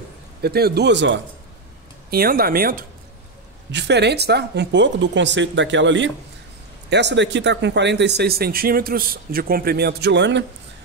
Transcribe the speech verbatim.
Eu tenho duas, ó, em andamento, diferentes, tá? Um pouco do conceito daquela ali. Essa daqui tá com quarenta e seis centímetros de comprimento de lâmina.